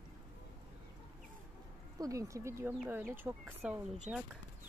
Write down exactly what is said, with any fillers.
Bugünkü videom böyle çok kısa olacak.